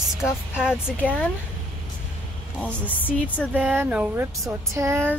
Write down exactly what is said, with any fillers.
Scuff pads again. All the seats are there, no rips or tears.